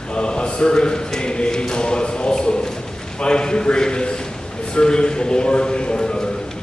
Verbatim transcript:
Uh, a servant may he help us also find true greatness in serving the Lord and one another.